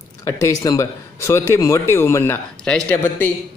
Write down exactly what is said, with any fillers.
अट्ठाईस नंबर सौथी मोटी उमरना राष्ट्रपति